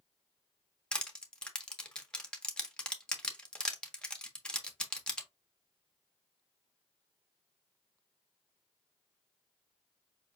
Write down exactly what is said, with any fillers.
(no speech)